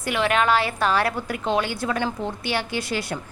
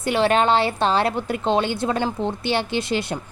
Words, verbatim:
ഒരാളായ താരപുത്രി കോളേജ് പഠനം പൂർത്തിയാക്കിയ ശേഷം